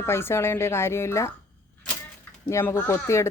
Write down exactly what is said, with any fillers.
പൈസ കളയേണ്ട കാര്യമില്ല. ഇനി നമുക്ക് കൊത്തിയെടുത്ത്